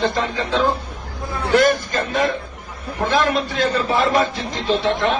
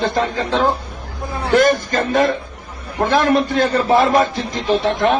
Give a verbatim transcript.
के अंदर देश के अंदर प्रधानमंत्री अगर बार बार चिंतित होता था